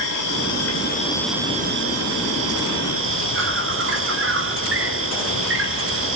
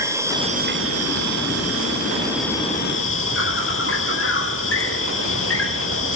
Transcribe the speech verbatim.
(no speech)